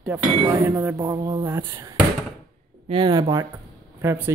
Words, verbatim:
Definitely buy another bottle of that. And I bought Pepsi.